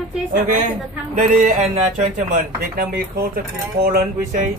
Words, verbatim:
Okay, ladies and uh, gentlemen, Vietnamese culture in Poland, we say